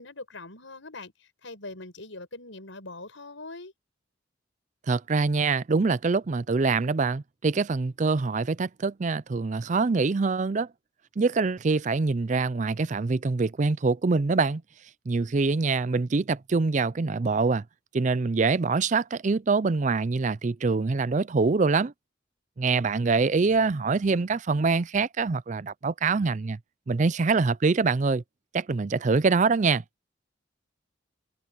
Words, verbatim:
nó được rộng hơn á bạn, thay vì mình chỉ dựa vào kinh nghiệm nội bộ thôi. Thật ra nha, đúng là cái lúc mà tự làm đó bạn, thì cái phần cơ hội với thách thức nha, thường là khó nghĩ hơn đó. Nhất á là khi phải nhìn ra ngoài cái phạm vi công việc quen thuộc của mình đó bạn. Nhiều khi ở nhà mình chỉ tập trung vào cái nội bộ à, cho nên mình dễ bỏ sót các yếu tố bên ngoài như là thị trường hay là đối thủ đồ lắm. Nghe bạn gợi ý á, hỏi thêm các phòng ban khác á, hoặc là đọc báo cáo ngành nha, mình thấy khá là hợp lý đó bạn ơi. Chắc là mình sẽ thử cái đó đó nha.